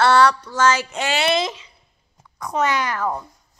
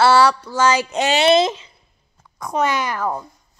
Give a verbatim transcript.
up like a cloud.